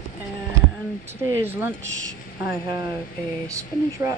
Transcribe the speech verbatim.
And today's lunch, I have a spinach wrap